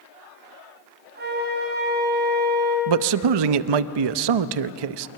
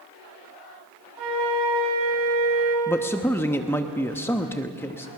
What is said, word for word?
But supposing it might be a solitary case,